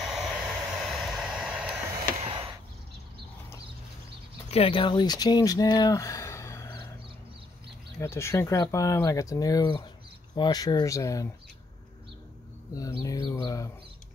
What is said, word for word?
Okay, I got all these changed now. I got the shrink wrap on them. I got the new washers and the new uh,